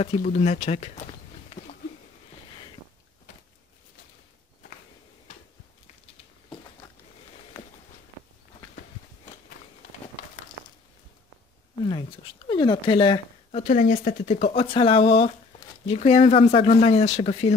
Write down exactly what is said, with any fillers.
Taki budyneczek. No i cóż, to będzie na tyle. O tyle niestety tylko ocalało. Dziękujemy wam za oglądanie naszego filmu.